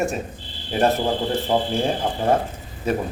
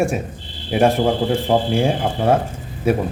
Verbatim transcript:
ঠিক আছে, এটা সুগার কোটেড সব নিয়ে আপনারা দেখুন।